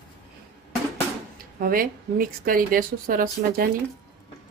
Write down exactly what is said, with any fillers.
હવે મિક્સ કરી દેશું સરસ મજાની.